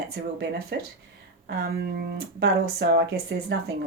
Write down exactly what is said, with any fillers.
That's a real benefit. Um, but also, I guess there's nothing